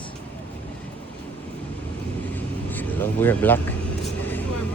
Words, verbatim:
Hello, we're black.